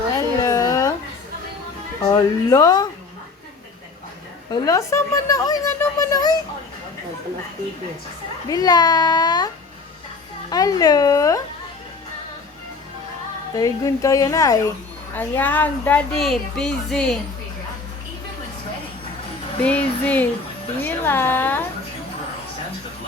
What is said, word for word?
Hello. Hello. Hello, saan man na? Oy, nga naman na, oy. Bila. Hello. Tarigun kayo na, eh. Ang yahang daddy, busy. Busy. Bila.